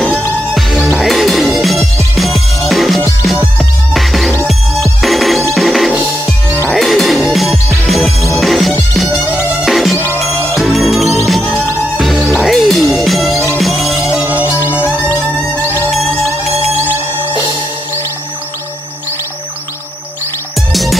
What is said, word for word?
(no speech)